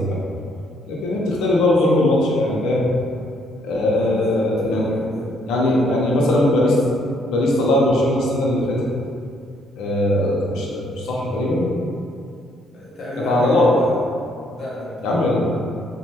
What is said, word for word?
لكن هي بتختلف بقى بظروف الماتش، يعني فاهم. آه يعني يعني يعني مثلا باريس باريس طلعت برشلونه السنه اللي فاتت. آه مش مش صح تقريبا. كانت تقريبا على كان الله. اه. لا لا يا عم.